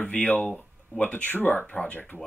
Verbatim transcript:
reveal what the True Art project was.